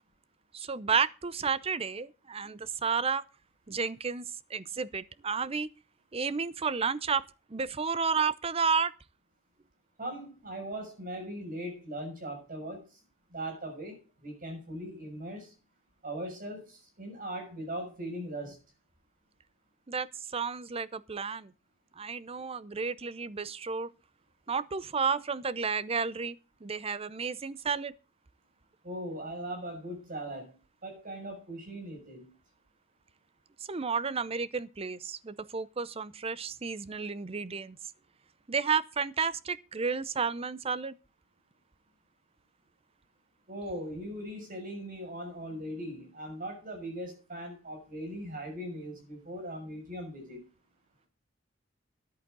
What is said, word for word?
So back to Saturday and the Sarah Jenkins exhibit. Are we aiming for lunch af- before or after the art? Um, I was maybe late lunch afterwards. That a way we can fully immerse ourselves in art without feeling rushed. That sounds like a plan. I know a great little bistro not too far from the gla- gallery. They have amazing salad. Oh, I love a good salad. What kind of cuisine is it? It's a modern American place with a focus on fresh seasonal ingredients. They have fantastic grilled salmon salad. Oh, you reselling me on already. I'm not the biggest fan of really heavy meals before a museum visit.